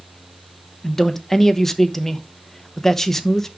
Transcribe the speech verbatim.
And don't any of you speak to me. With that she smoothed